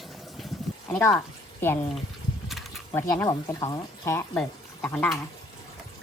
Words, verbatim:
อันนี้ก็เปลี่ยนหัวเทียนครับผมเป็นของแท้เบิร์กจาก Honda นะ